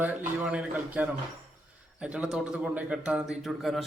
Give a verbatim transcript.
ലീവാണെങ്കിൽ കളിക്കാനോ ആയിട്ടുള്ള തോട്ടത്തിൽ കൊണ്ടുപോയി കെട്ടാൻ തീറ്റ കൊടുക്കാനോ